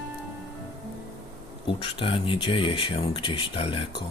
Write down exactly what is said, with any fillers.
Uczta nie dzieje się gdzieś daleko.